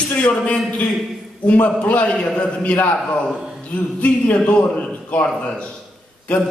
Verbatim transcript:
Exteriormente, uma pleia de admirável de dedilhadores de cordas